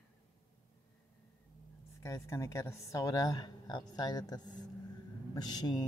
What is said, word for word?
This guy's gonna get a soda outside of this machine.